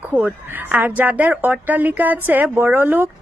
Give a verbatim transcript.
খুঁত আর যাদের অট্টালিকা আছে বড়লোক